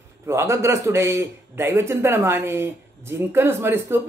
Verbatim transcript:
రోగగ్రస్తుడై దైవచింతన మాని జింకను స్మరిస్తూ